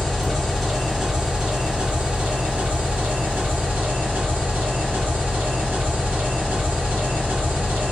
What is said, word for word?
(no speech)